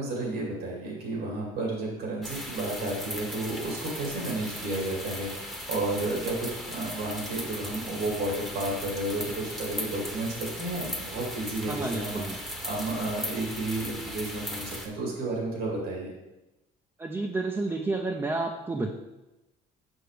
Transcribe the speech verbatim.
ज़रा ये बताइए कि वहाँ पर जब करेंसी की बात आती है तो उसको कैसे मैनेज किया जाता है? और जब अ, वहाँ पे जब हम वो बॉर्डर पार कर रहे हो तो उस तरह के डॉक्यूमेंट्स लगते हैं बहुत ईज़ी है हाँ, हाँ, जिसमें हम बिल्कुल। हम अ, एक ही देश में घूम सकते हैं, तो उसके बारे में थोड़ा बताइए? अ, जी, दरअसल देखिए अगर मैं आपको बत